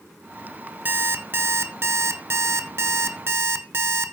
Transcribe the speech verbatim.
(no speech)